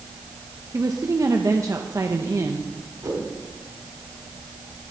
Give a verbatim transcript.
He was sitting on a bench outside an inn.